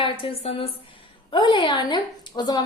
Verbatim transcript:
çıkartırsanız. Öyle yani. O zaman